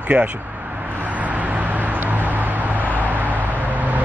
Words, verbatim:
O que acha?